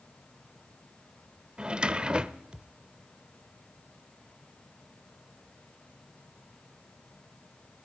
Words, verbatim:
(no speech)